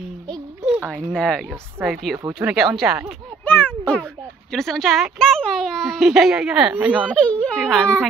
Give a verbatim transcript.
I know, you're so beautiful. Do you want to get on Jack? Oh, do you want to sit on Jack? Yeah, yeah, yeah. Hang on. Two hands.